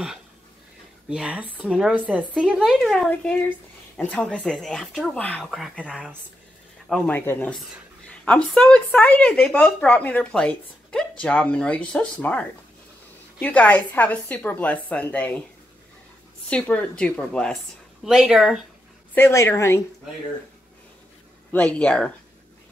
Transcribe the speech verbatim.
Yes, Monroe says, see you later, alligators. And Tonka says, after a while, crocodiles. Oh my goodness. I'm so excited. They both brought me their plates. Good job, Monroe. You're so smart. You guys have a super blessed Sunday. Super duper blessed. Later. Say later, honey. Later. Later.